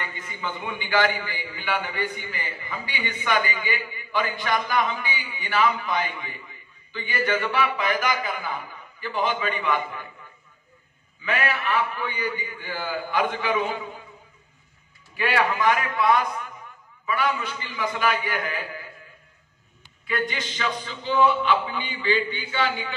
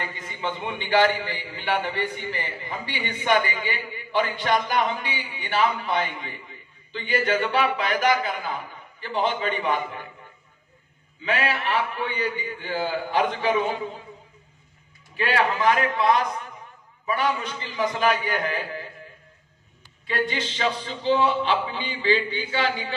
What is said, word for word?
किसी मजमून निगारी में, मिला नवेसी में हम भी हिस्सा लेंगे और इंशाअल्लाह हम भी इनाम पाएंगे। तो ये जज्बा पैदा करना ये बहुत बड़ी बात है। मैं आपको ये अर्ज करूं कि हमारे पास बड़ा मुश्किल मसला ये है कि जिस शख्स को अपनी बेटी का निकाह